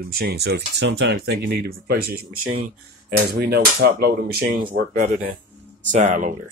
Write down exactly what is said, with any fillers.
the machine. So if you sometimes think you need to replace your machine, as we know, top loader machines work better than side loaders.